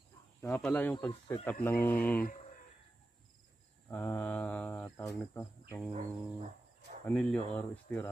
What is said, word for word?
Nga pala yung pag-set up ng uh, tawag nito, itong anilyo or stira.